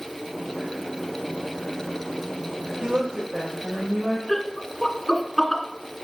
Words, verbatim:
He looked at them, and then he went,